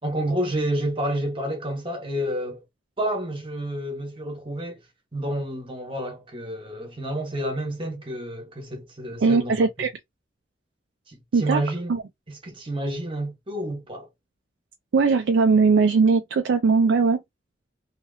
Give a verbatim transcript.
Donc en gros, j'ai j'ai parlé, j'ai parlé comme ça et euh, bam, je me suis retrouvé dans, dans voilà que finalement c'est la même scène que, que cette euh, scène Hum, dans la Cette pub. pub. Ti- T'imagines, D'accord. est-ce que tu imagines un peu ou pas? Ouais, j'arrive à me imaginer totalement. Ouais, ouais.